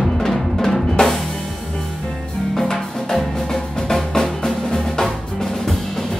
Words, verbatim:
(no speech)